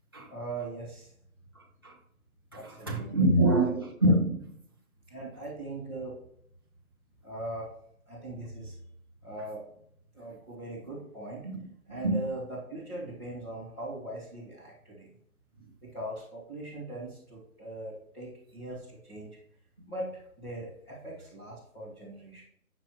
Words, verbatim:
Uh, yes, absolutely. And and I think uh, uh, I think this is uh, a go- very good point. And uh, the future depends on how wisely we act today, because population tends to uh, take years to change, but their effects last for generations.